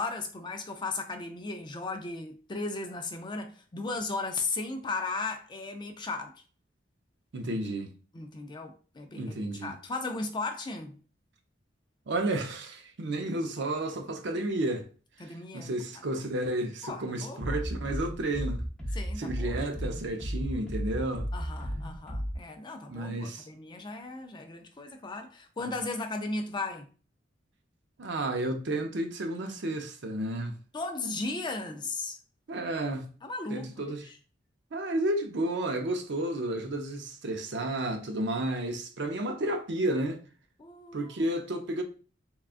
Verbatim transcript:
horas, por mais que eu faça academia e jogue três vezes na semana, duas horas sem parar é meio puxado. Entendi. Entendeu? É bem, bem Entendi. puxado. Tu faz algum esporte? Olha, nem eu só, só faço academia. Não Academia? sei se considera isso Pô, como oh, esporte, mas eu treino. sim, tá Sigo bom. dieta certinho, entendeu? Aham, aham. É, não, tá bom. Pô, Mas, academia já é, já é grande coisa, claro. Quantas vezes na academia tu vai? ah, eu tento ir de segunda a sexta, né? Todos os dias? É, Tá tento maluco. todos. Ah, mas é de boa, é gostoso, ajuda a desestressar, tudo mais. Pra mim é uma terapia, né? Porque Uh, eu tô pegando